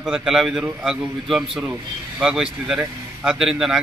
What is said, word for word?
ಪದ ಕಲಾವಿದರು ಹಾಗೂ ವಿದ್ವಾಂಸರು ಭಾಗವಹಿಸುತ್ತಿದ್ದಾರೆ. ಆದ್ದರಿಂದ